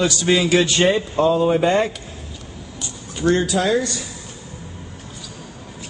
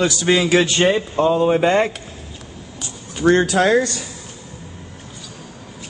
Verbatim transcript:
Looks to be in good shape all the way back. Rear tires.